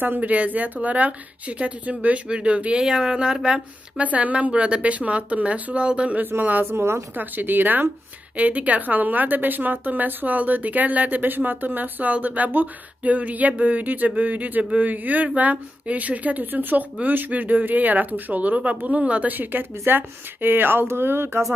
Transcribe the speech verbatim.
asan bir riyaziyyat olaraq şirkət üçün böyük bir dövriyyə yaranar və məsələn mən burada beş manatlıq məhsul aldım, özümə lazım olan tutaq ki deyirəm. E, digər xanımlar da beş manatlıq məhsul aldı, digərlər də beş manatlıq məhsul aldı və bu dövriyyə böyüdükcə, böyüdükcə böyüyür və e, şirkət üçün çox böyük bir dövriyyə yaratmış oluruq və bununla da şirkət bizə e, aldığı qazanc